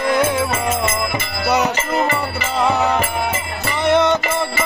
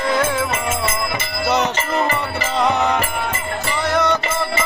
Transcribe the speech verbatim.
জয় Subhadra জয়